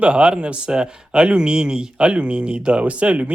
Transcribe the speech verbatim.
Гарне все. Алюміній, алюміній, да, ось це алюміній.